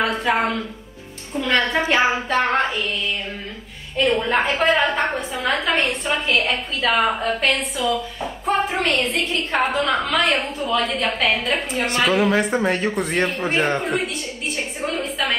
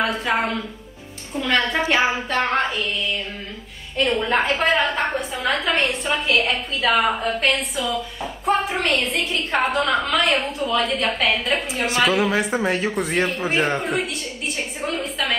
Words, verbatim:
un'altra con un'altra pianta e, e nulla. E poi in realtà questa è un'altra mensola che è qui da penso quattro mesi, che Riccardo non ha mai avuto voglia di appendere, quindi ormai secondo me sta meglio così, sì, appoggiato. Lui dice, dice che secondo lui sta meglio